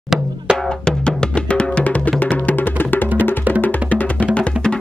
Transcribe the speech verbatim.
(no speech)